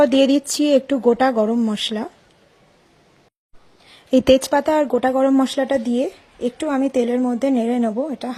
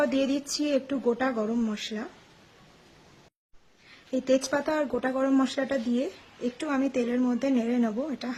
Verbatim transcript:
দিয়ে দিচ্ছি একটু গোটা গরম মশলা। এই তেজপাতা আর গোটা গরম মশলাটা দিয়ে একটু আমি তেলের মধ্যে নেড়ে নেব। এটা